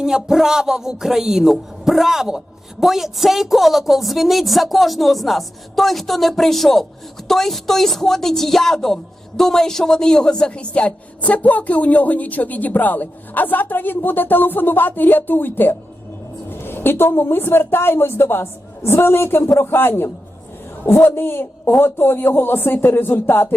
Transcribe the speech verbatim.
Право в Україну. Право. Бо цей колокол дзвенить за кожного з нас. Той, хто не прийшов, той, хто ісходить ядом, думає, що вони його захистять. Це поки у нього нічого відібрали. А завтра він буде телефонувати, рятуйте. І тому ми звертаємось до вас з великим проханням. Вони готові оголосити результати.